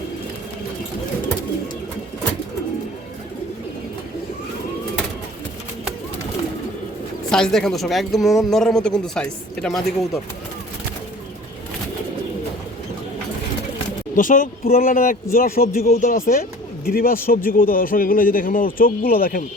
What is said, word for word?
Size দেখেন দর্শক, একদম নরের মতো কিন্তু সাইজ। এটা মাদি কবুতর। দর্শক পুরান লাইনের এক জোড়া সবজি কবুতর আছে, গিরিবাস সবজি কবুতর। দর্শক এগুলো যে দেখেন, চোখগুলো দেখেন,